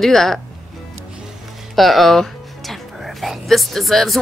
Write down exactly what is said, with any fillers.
Do that. Uh-oh. Time for revenge. This deserves